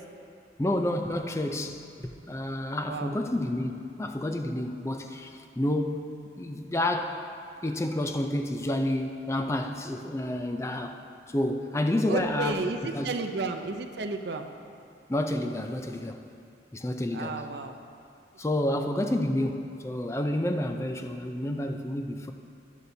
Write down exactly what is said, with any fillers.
No, no, not threats. Uh, I've forgotten the name. I've forgotten the name, but you know that eighteen plus content is usually rampant uh, in that app. So, and the reason why I Okay, is have it like, Telegram? Is it Telegram? not Telegram, not Telegram. It's not Telegram. Ah, wow. So I've forgotten the name. So I will remember. I'm very sure I will remember it maybe before.